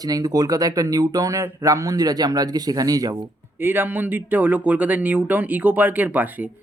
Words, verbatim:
না, কিন্তু কলকাতায় একটা নিউ টাউনের রাম মন্দির আছে, আমরা আজকে সেখানেই যাব। এই রাম মন্দিরটা হলো কলকাতার নিউ টাউন ইকো পার্কের পাশে।